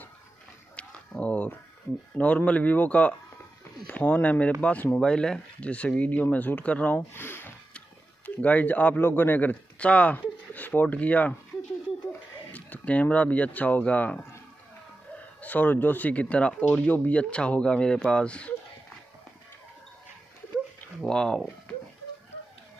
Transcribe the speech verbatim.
और normal Vivo का phone है मेरे पास, मोबाइल है जिससे वीडियो मैं शूट कर रहा हूँ। गाइज आप लोगों ने अगर अच्छा सपोर्ट किया तो कैमरा भी अच्छा होगा, सौरभ जोशी की तरह ऑडियो भी अच्छा होगा मेरे पास। वाओ।